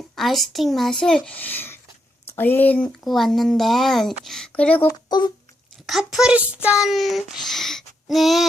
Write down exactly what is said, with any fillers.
아이스틱 맛을 올리고 왔는데, 그리고 꼭 카프리선에